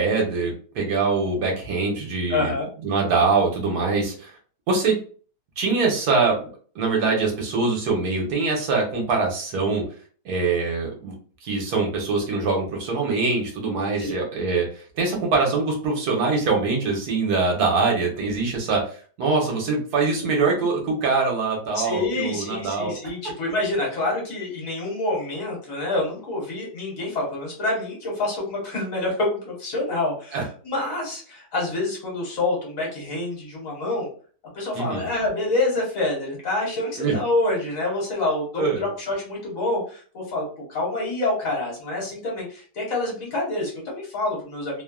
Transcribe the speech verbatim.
header, pegar o backhand de Aham. de Nadal e tudo mais. Você tinha essa na verdade, as pessoas do seu meio têm essa comparação, eh, que são pessoas que não jogam profissionalmente e tudo mais, Sim. eh eh, tem essa comparação com os profissionais realmente, assim, da da área? Tem existe essa: "Nossa, você faz isso melhor que o que o cara lá, tal, que Sim, o sim, sim, Nadal". sim. Tipo, imagina, claro que em nenhum momento, né, eu nunca ouvi ninguém falar, pelo menos pra mim, que eu faço alguma coisa melhor que algum profissional. Mas, às vezes, quando eu solto um backhand de uma mão, a pessoa fala: Uhum. "Ah, beleza, Feder, tá achando que você tá onde, né?" Ou sei lá, eu dou um Hã. drop shot muito bom, pô, eu falo: "Pô, calma aí, Alcaraz, não é assim também". Tem aquelas brincadeiras que eu também falo para os meus ami